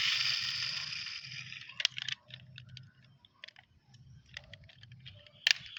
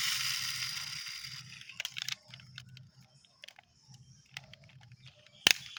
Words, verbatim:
(no speech)